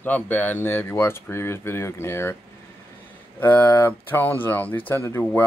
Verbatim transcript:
It's not bad in there. If you watch the previous video, you can hear it. Uh, tone zone. These tend to do well.